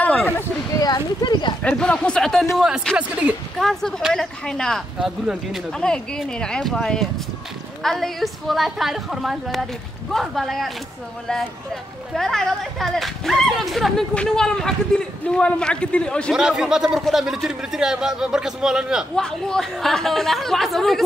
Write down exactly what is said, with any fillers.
أنا مشرقية ميترجع عرفنا كوس عتاني واسكر اسكر دقي كان صبح ولا كحينا قولنا جينينا أنا جيني عيب هاي الله يوسف ولا تاريخ خرمان ولا داري قول بلا يرس ولا فأنا هذا إيطالي نسكر نسكر منكم نوال معك دلي نوال معك دلي ورا في ما تمر كنا ملتري ملتري مركز مولانا وعصروك